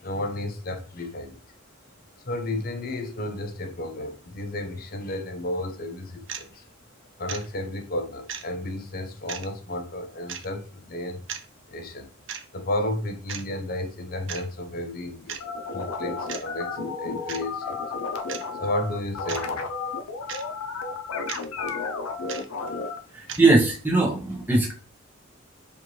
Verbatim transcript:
No one is left behind. So, T twenty is not just a program, it is a vision that empowers every citizen, connects every corner, and builds a stronger, smarter, and self reliant nation. The power of Big India lies in the hands of every Indian who clicks, connects, and creates change. So, what do you say more? Yes, you know, it's